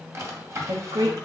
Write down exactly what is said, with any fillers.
A great